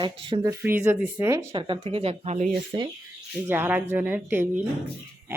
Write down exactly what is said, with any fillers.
একটা সুন্দর ফ্রিজও দিছে সরকার থেকে, যাক ভালোই আছে। এই যে আর একজনের টেবিল,